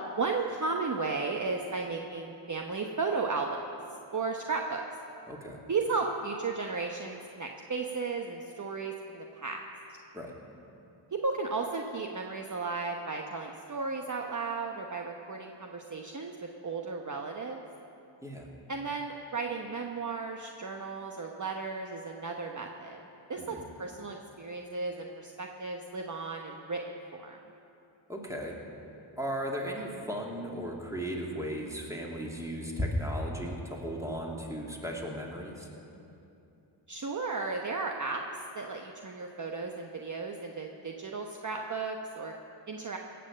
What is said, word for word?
One common way is by making family photo albums or scrapbooks. Okay. These help future generations connect faces and stories from the past. Right. People can also keep memories alive by telling stories out loud or by recording conversations with older relatives. Yeah. And then writing memoirs, journals, or letters is another method. This lets Mhm. personal experiences and perspectives live on in written form. Okay. Are there any fun or creative ways families use technology to hold on to special memories? Sure, there are apps that let you turn your photos and videos into digital scrapbooks or interactive